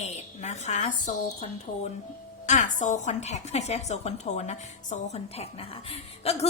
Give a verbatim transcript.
นะคะโซคอนโทรลอ่ะโซคอนแทคไม่ใช่โซคอนโทรลนะโซคอนแทคนะคะก็คือ